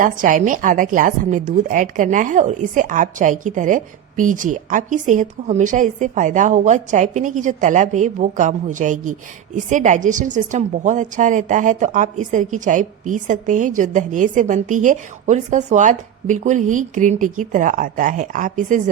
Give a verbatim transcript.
Glass चाय में आधा ग्लास हमने दूध ऐड करना है और इसे आप चाय की तरह पीजिए। आपकी सेहत को हमेशा इससे फायदा होगा। चाय पीने की जो तलब है वो कम हो जाएगी। इससे डाइजेशन सिस्टम बहुत अच्छा रहता है। तो आप इस तरह की चाय पी सकते हैं जो दहलीज से बनती है और इसका स्वाद बिल्कुल ही ग्रीन टी की तरह आता है। आप इसे